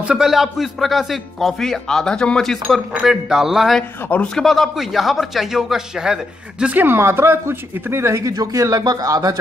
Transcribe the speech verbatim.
सबसे पहले आपको इस प्रकार से कॉफी आधा चम्मच इस पर पे डालना है और उसके बाद आपको यहाँ पर चाहिए होगा शहद, जिसकी मात्रा कुछ इतनी रहेगी जो कि लगभग आधा